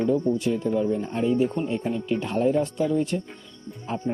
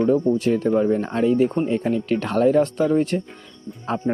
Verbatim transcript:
পৌঁছে যেতে পারবেন। আর এই দেখুন এখানে একটি ঢালাই রাস্তা রয়েছে, আপনার